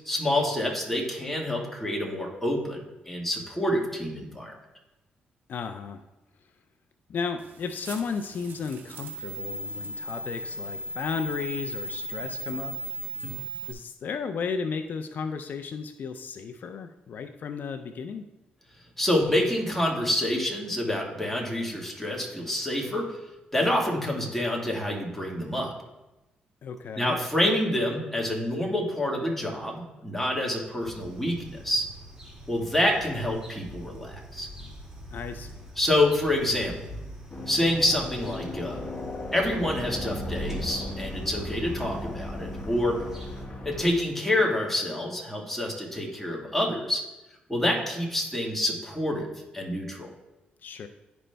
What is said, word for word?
Small steps, they can help create a more open and supportive team environment. Uh-huh. Now, if someone seems uncomfortable when topics like boundaries or stress come up, is there a way to make those conversations feel safer right from the beginning? So, making conversations about boundaries or stress feel safer, that often comes down to how you bring them up. Okay. Now, framing them as a normal part of the job, not as a personal weakness, well, that can help people relax. I see. So, for example, saying something like, uh, everyone has tough days and it's okay to talk about it, or uh, taking care of ourselves helps us to take care of others. Well, that keeps things supportive and neutral. Sure.